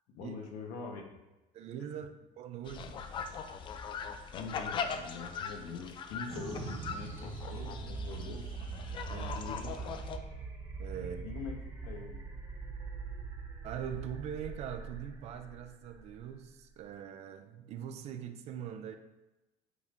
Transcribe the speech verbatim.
Boa E noite, meu jovem. beleza? Boa noite. Estamos bem, graças a Deus. Quintou, né? Quintou, graças a Deus. Tranquilo. É, e como é que tá aí? Cara, eu tô bem, cara, tudo em paz, graças a Deus. É, E você, o que que você manda aí?